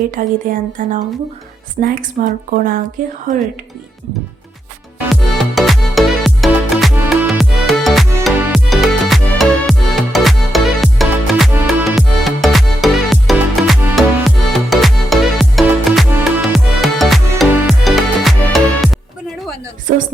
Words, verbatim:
Late ಆಗಿದೆ ಅಂತ ನಾವು ಸ್ನ್ಯಾಕ್ಸ್ ಮಾಡ್ಕೊಳ್ಳೋಕೆ ಹೊರಟ್ವಿ. ಸೊ